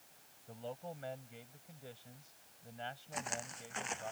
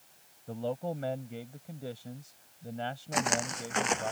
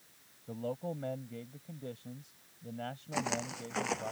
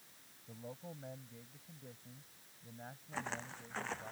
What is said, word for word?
The local men gave the conditions, the national men gave the